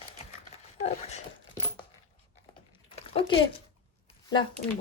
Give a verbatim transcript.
Hop. Ok. Là, on est bon.